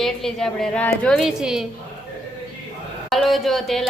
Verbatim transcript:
એટલી જ આપણે રાહ જોવી છીએ. ચાલો જો તેલ